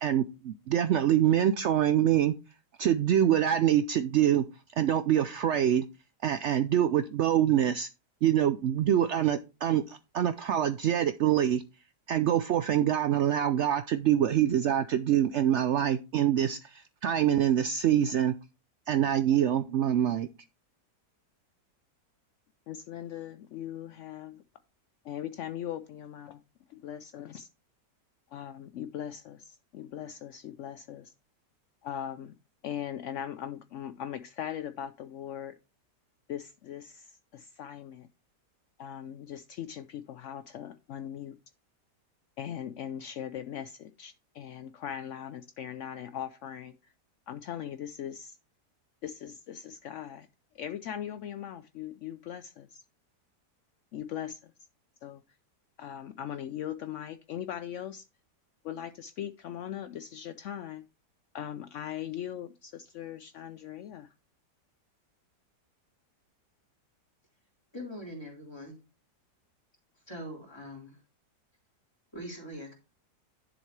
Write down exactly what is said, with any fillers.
and definitely mentoring me to do what I need to do, and don't be afraid, and, and do it with boldness, you know, do it un, un, unapologetically, and go forth in God and allow God to do what he desired to do in my life in this time and in this season. And I yield my mic. Miss Linda, you have, every time you open your mouth, bless us. Um, you bless us. You bless us. You bless us. Um, and and I'm I'm I'm excited about the Lord. This this assignment, um, just teaching people how to unmute and and share their message, and crying loud and sparing not, and offering. I'm telling you, this is this is this is God. Every time you open your mouth, you you bless us. You bless us. So um, I'm going to yield the mic. Anybody else would like to speak? Come on up. This is your time. Um, I yield, Sister Chandrea. Good morning, everyone. So um, recently,